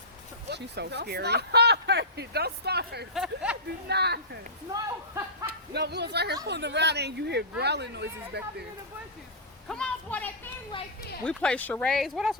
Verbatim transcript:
She's so Don't scary. Start. Don't start. Do not. No. No, we was right here pulling around and you hear growling noises back there. Come on, boy, that thing right there. We play charades. What else?